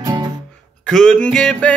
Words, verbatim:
Couldn't get back.